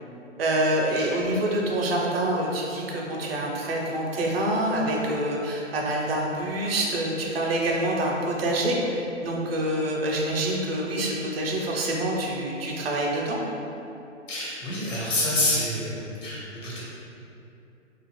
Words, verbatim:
Heu et au niveau de ton jardin, heu, tu dis que bon, tu as un très grand terrain avec, heu, pas mal d'arbustes, heu, tu parlais également d'un potager donc heu, bah, j'imagine que oui, ce potager forcément tu tu travailles dedans? Oui, alors ça, c'est, hem, le potager